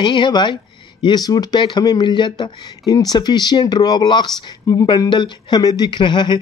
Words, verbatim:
नहीं है भाई, ये सूट पैक हमें मिल जाता। इनसफिशिएंट रोब्लॉक्स बंडल हमें दिख रहा है।